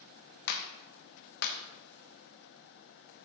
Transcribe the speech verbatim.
(no speech)